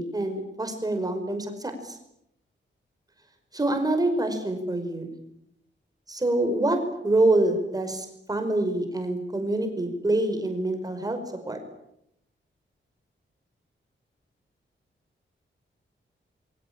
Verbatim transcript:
and foster long-term success. So another question for you. So what role does family and community play in mental health support?